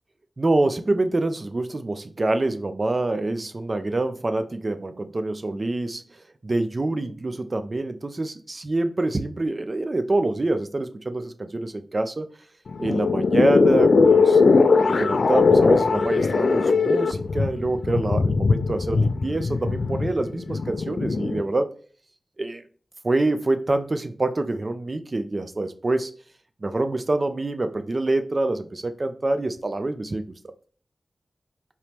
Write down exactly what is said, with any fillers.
No, simplemente eran sus gustos musicales. Mi mamá es una gran fanática de Marco Antonio Solís, de Yuri incluso también. Entonces, siempre, siempre, era, era de todos los días estar escuchando esas canciones en casa, en la mañana, cuando nos, nos levantábamos, a veces mamá ya estaba con su música, y luego que era la- el momento de hacer la limpieza, también ponía las mismas canciones, y de verdad, eh, fue, fue tanto ese impacto que dieron en mí que, que hasta después me fueron gustando a mí, me aprendí la letra, las empecé a cantar y hasta la vez me siguen gustando.